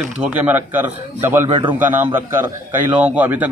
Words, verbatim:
धोखे में रखकर डबल बेडरूम का नाम रखकर कई लोगों को अभी तक